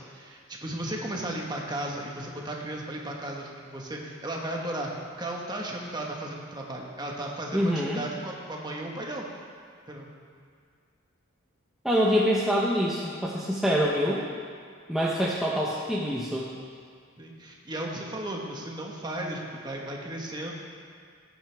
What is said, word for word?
Tipo, se você começar a limpar a casa e você botar a criança para limpar a casa com você, ela vai adorar. Porque ela não está achando que ela está fazendo um trabalho. Ela está fazendo uhum. uma atividade com a, com a mãe ou o pai dela. Entendeu? Eu não tinha pensado nisso, para ser sincero, viu? Mas faz total sentido isso. E é o que você falou, você não faz, vai, vai crescendo.